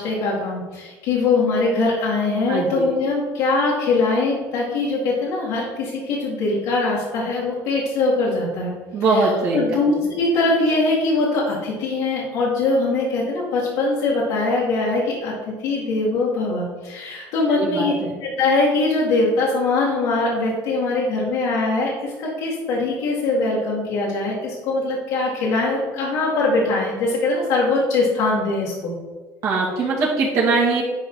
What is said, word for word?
हफ्ते का काम कि वो हमारे घर आए हाँ हैं तो जी। उन्हें हम क्या खिलाएँ ताकि जो कहते हैं ना हर किसी के जो दिल का रास्ता है वो पेट से होकर जाता है। बहुत सही और कहा। दूसरी तरफ ये है कि वो तो अतिथि हैं और जो हमें कहते हैं ना बचपन से बताया गया है कि अतिथि देवो भव। तो मन सही में ये बात है। रहता है कि ये जो देवता समान हमारा व्यक्ति हमारे घर में आया है, इसका किस तरीके से वेलकम किया जाए? इसको मतलब क्या खिलाएँ और कहाँ पर बिठाएँ? जैसे कहते हैं ना सर्वोच्च स्थान दें इसको। हाँ, कि मतलब कितना ही